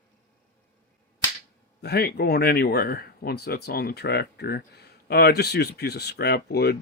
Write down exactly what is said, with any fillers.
I ain't going anywhere once that's on the tractor. Uh, I just used a piece of scrap wood